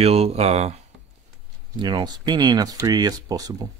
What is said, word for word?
feel uh, you know, spinning as free as possible.